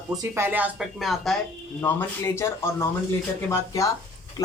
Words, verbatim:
उसी पहले एस्पेक्ट में आता है नॉमेनक्लेचर, और नॉमेनक्लेचर के बाद क्या